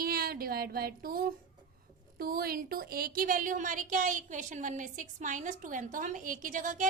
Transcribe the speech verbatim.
है, divide by two, two into ए की value हमारी क्या है इक्वेशन वन में सिक्स माइनस टू एन, तो हम ए की जगह क्या